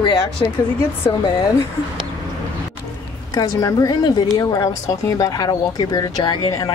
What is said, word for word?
reaction because he gets so mad. Guys, remember in the video where I was talking about how to walk your bearded dragon and I